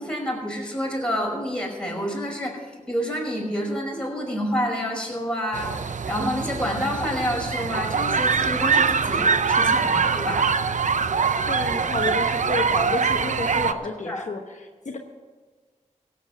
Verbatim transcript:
费呢，不是说这个物业费，我说的是，比如说你别墅的那些屋顶坏了要修啊，然后那些管道坏了要修啊，这些其实都是自己出钱的，对吧？这样考虑的是最早，就是如果是老的别墅，基本。